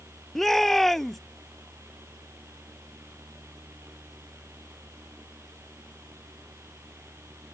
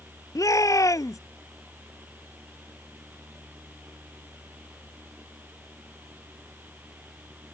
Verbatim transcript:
Loose!